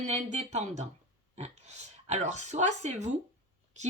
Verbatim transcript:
indépendant. Alors, soit c'est vous qui